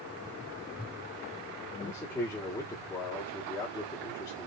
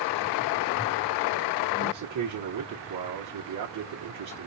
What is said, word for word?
On this occasion, a winter flowers was the object of interest in